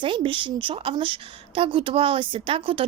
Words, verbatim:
Це і більше нічого. А вона ж так готувалася, так готувалася.